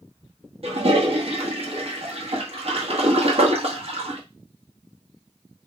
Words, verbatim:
(no speech)